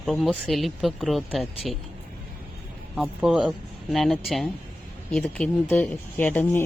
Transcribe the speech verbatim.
ரொம்ப செழிப்பாக க்ரோத் ஆச்சு. அப்போது நினச்சேன் இதுக்கு இந்த இடமே